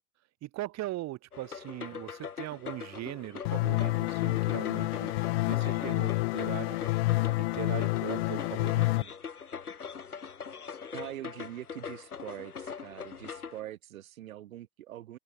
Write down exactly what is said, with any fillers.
E qual que é o tipo assim, você tem algum gênero favorito, assim, que é esse gênero literário literário que é o teu favorito? Ah, eu diria que de esportes, cara, de esportes, assim, algum que algum